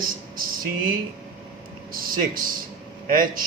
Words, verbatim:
C six H